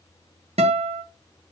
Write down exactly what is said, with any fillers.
(no speech)